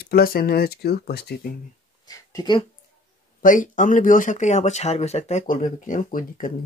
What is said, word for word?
Plus N O H की उपस्थिति में। ठीक है भाई, अम्ल भी हो सकता है, यहाँ पर क्षार भी हो सकता है, कोलब्रुक की कोई दिक्कत नहीं।